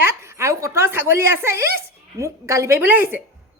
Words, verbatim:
আৰু কত ছাগলী আছে ইস মোক গালি পাৰিবলৈ আহিছে